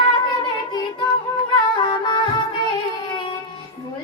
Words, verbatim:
(no speech)